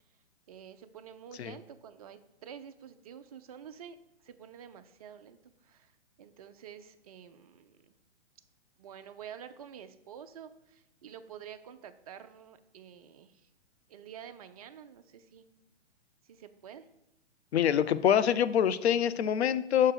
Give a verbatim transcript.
Eh, se pone muy Sí, lento cuando hay tres dispositivos usándose, se pone demasiado lento. Entonces, em, bueno, voy a hablar con mi esposo y lo podría contactar eh, el día de mañana, no sé si, si se puede. mire, lo que puedo hacer yo por usted en este momento